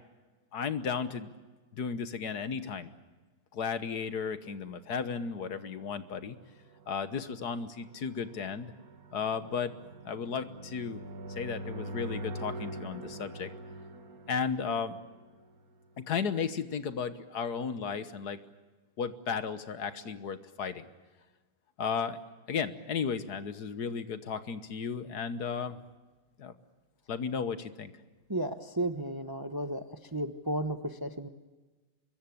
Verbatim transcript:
I'm down to doing this again anytime. Gladiator, Kingdom of Heaven, whatever you want, buddy. Uh, this was honestly too good to end. Uh, but I would like to say that it was really good talking to you on this subject. And uh, it kind of makes you think about our own life and like what battles are actually worth fighting. Uh, again, anyways, man, this is really good talking to you. And uh, uh, let me know what you think. Yeah, same here. You know, it was a, actually a wonderful session.